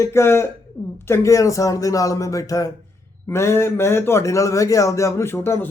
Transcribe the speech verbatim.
ਇੱਕ ਚੰਗੇ ਇਨਸਾਨ ਦੇ ਨਾਲ ਮੈਂ ਬੈਠਾ, ਮੈਂ ਮੈਂ ਤੁਹਾਡੇ ਨਾਲ ਬਹਿ ਕੇ ਆਪਦੇ ਆਪ ਨੂੰ ਛੋਟਾ